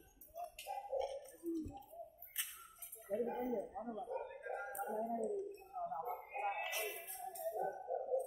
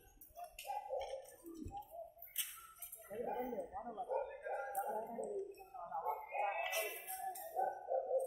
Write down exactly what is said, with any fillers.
Đấy là cái nhiều quá đâu ạ.